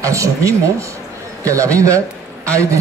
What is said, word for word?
Asumimos que la vida hay